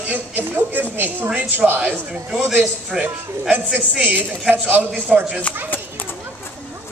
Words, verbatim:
If, if you give me three tries to do this trick and succeed and catch all of these torches,